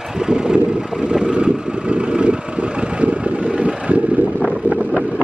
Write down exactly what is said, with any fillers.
(no speech)